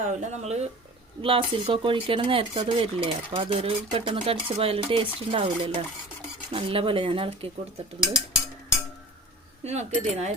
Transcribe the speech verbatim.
രാവിലെ നമ്മൾ ഗ്ലാസ്സിൽക്കൊക്കെ ഒഴിക്കണ നേരത്തെ അത് വരില്ലേ, അപ്പോൾ അതൊരു പെട്ടെന്ന് കടിച്ച് പോയാൽ ടേസ്റ്റ് ഉണ്ടാവില്ലല്ലോ. നല്ല പോലെ ഞാൻ ഇളക്കി കൊടുത്തിട്ടുണ്ട്. ഇനി നമുക്ക് ഇതിനായി